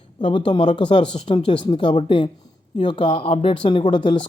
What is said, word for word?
ప్రభుత్వం మరొకసారి స్పష్టం చేసింది కాబట్టి ఈ యొక్క అప్డేట్స్ అన్నీ కూడా తెలుసు